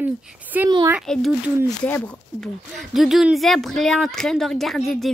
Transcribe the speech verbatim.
C'est moi et Doudoune Zèbre. Bon, Doudoune Zèbre est en train de regarder des